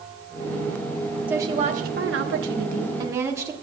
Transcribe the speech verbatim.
So she watched for an opportunity and managed to